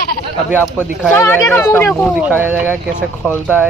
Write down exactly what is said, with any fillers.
अभी आपको दिखाया जाएगा, इसका मुंह दिखाया जाएगा कैसे खोलता है।